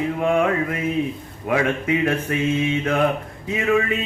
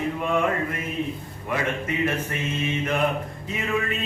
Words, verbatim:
வாழ்வை வளர்த்திட செய்தார் இருளி